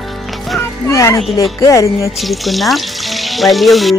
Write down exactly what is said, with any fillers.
ഇനി ഞാനിതിലേക്ക് അരിഞ്ഞു വെച്ചിരിക്കുന്ന വലിയ ഉള്ളി